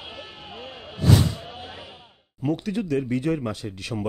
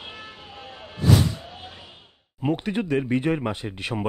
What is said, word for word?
মুক্তিযুদ্ধের বিজয়ের মাসের ডিসেম্বর